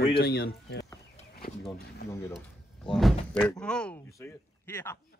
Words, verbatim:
We just, yeah. You're gonna, you're gonna get a line. There you go. Whoa. You see it? Yeah.